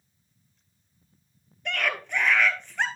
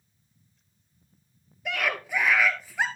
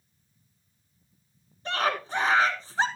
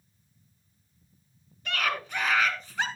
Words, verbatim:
(no speech)